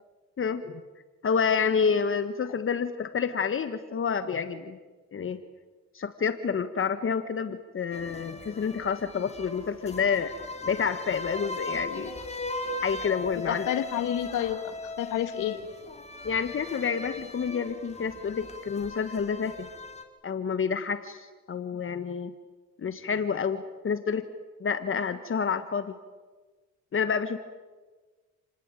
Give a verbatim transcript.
اه. هو يعني المسلسل ده الناس بتختلف عليه، بس هو بيعجبني يعني. الشخصيات لما بتعرفيها وكده بت... بتحس ان انت خلاص ارتبطتي بالمسلسل ده، بقيت عارفاه بقى جزء يعني، حاجه كده مهمه عندك. بتختلف عليه ليه طيب؟ بتختلف عليه في ايه؟ يعني في ناس ما بيعجبهاش الكوميديا اللي فيه، في ناس بتقول لك المسلسل ده تافه او ما بيضحكش، او يعني مش حلو قوي. في ناس بتقول لك ده ده اتشهر على الفاضي. انا بقى بشوف